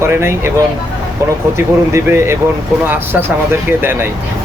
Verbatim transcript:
করে নাই এবং কোনো ক্ষতিপূরণ দিবে এবং কোনো আশ্বাস আমাদেরকে দেয় নাই।